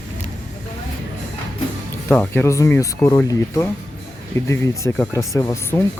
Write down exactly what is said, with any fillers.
Так, я розумію, скоро літо. І дивіться, яка красива сумка.